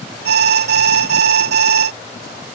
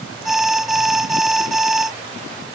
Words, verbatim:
(no speech)